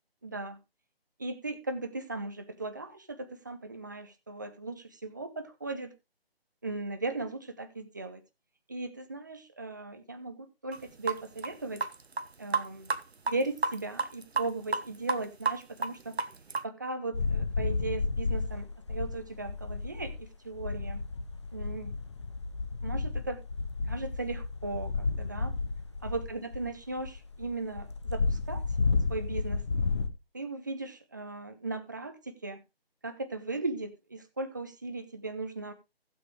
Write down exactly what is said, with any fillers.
Да. И ты, как бы, ты сам уже предлагаешь это, ты сам понимаешь, что это лучше всего подходит. М, наверно, лучше так и сделать. И ты знаешь, э, я могу только тебе посоветовать, эм, верить в себя и пробовать, и делать, знаешь, потому что пока вот, э, твоя идея с бизнесом остаётся у тебя в голове и в теории, м, может, это кажется легко как-то, да. А вот когда ты начнёшь именно запускать свой бизнес, ты увидишь, э, на практике, как это выглядит и сколько усилий тебе нужно